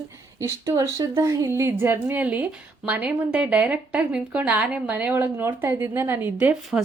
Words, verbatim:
ಇಷ್ಟು ವರ್ಷದ ಇಲ್ಲಿ ಜರ್ನಿಯಲ್ಲಿ ಮನೆ ಮುಂದೆ ಡೈರೆಕ್ಟಾಗಿ ನಿಂತ್ಕೊಂಡು ಆನೆ ಮನೆ ಒಳಗೆ ನೋಡ್ತಾ ಇದ್ದಿದ್ದನ್ನ ನಾನು ಇದೇ ಫಸ್ಟ್